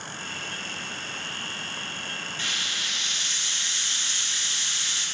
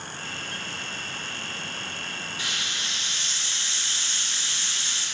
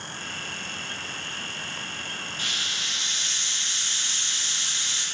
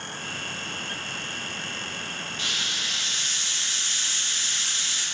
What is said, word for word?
(no speech)